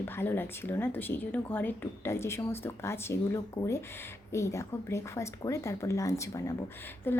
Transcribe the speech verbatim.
ভালো লাগছিল না। তো সেই জন্য ঘরের টুকটাক যে সমস্ত কাজ সেগুলো করে এই দেখো ব্রেকফাস্ট করে তারপর লাঞ্চ বানাবো। তো